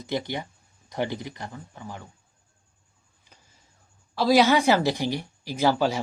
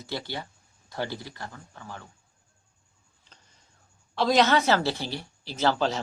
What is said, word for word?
तृतीय किया, third degree carbon परमाणु। अब यहाँ से हम देखेंगे एग्जाम्पल है